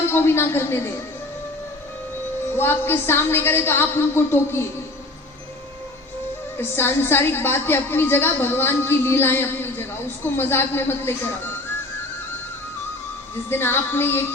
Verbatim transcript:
को भी ना करने दे। वो आपके सामने करे तो आप उनको टोकिए। सांसारिक बातें अपनी जगह, भगवान की लीलाएं अपनी जगह, उसको मजाक में मत लेकर आओ। जिस दिन आपने ये